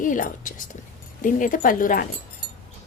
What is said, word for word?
ఇలా వచ్చేస్తుంది. దీనికైతే పళ్ళు రాలేదు.